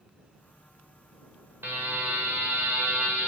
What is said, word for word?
(no speech)